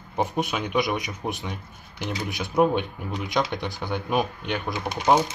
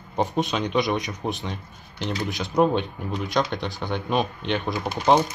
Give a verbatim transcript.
по вкусу они тоже очень вкусные. Я не буду сейчас пробовать, не буду чавкать, так сказать, но я их уже покупал.